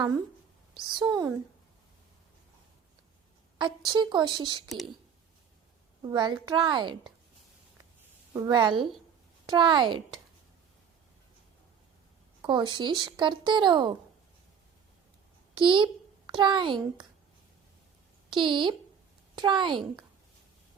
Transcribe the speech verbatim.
come soon. अच्छी कोशिश की, well tried, well tried. कोशिश करते रहो, keep trying, keep trying.